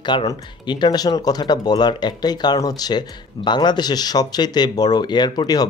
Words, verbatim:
কারণ ইন্টারন্যাশনাল কথাটা বলার একটাই কারণ হচ্ছে বাংলাদেশের সবচাইতে বড় এয়ারপোর্টই হবে